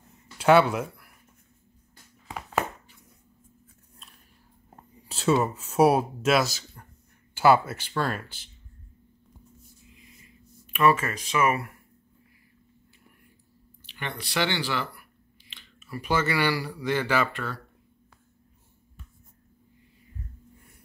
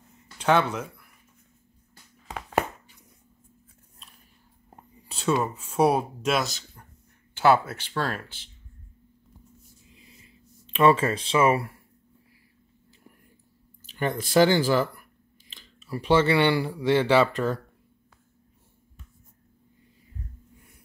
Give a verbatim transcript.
tablet to a full desktop experience. Okay, so I got the settings up. I'm plugging in the adapter.